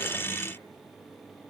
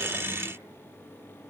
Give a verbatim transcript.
(no speech)